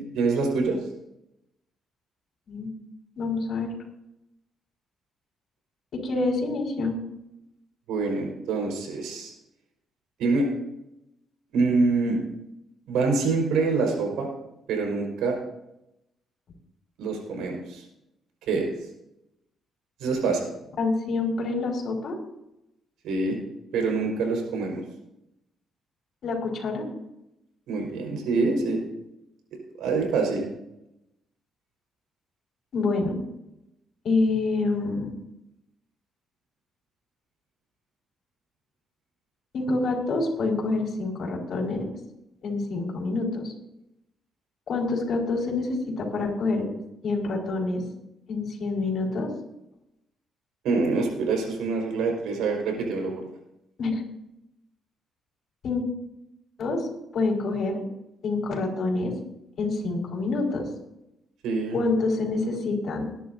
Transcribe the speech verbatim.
¿Tienes las tuyas? Mm, Vamos a ver. Si quieres, inicio. Bueno, entonces, dime, mm, van siempre en la sopa, pero nunca los comemos. ¿Qué es? Eso es fácil. ¿Van siempre en la sopa? Sí, pero nunca los comemos. ¿La cuchara? Muy bien, sí, sí. Ah, es fácil. Bueno. em, cinco gatos pueden coger cinco ratones en cinco minutos. ¿Cuántos gatos se necesita para coger cien ratones en cien minutos? Mm, no, espera, eso es una regla de tres. A ver, repítemelo, por favor. Cinco gatos pueden coger cinco ratones en cinco minutos. Sí. ¿Cuántos se necesitan